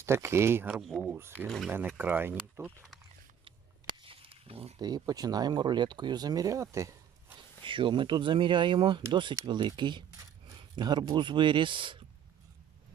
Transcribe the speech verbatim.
Такий гарбуз. Він у мене крайній тут. От, і починаємо рулеткою заміряти. Що ми тут заміряємо? Досить великий гарбуз виріс.